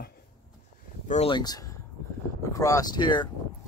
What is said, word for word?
Burlings across here.